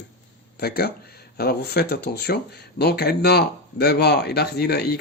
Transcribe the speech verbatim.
D'accord? Alors vous faites attention. Donc, on a d'abord, il a dit x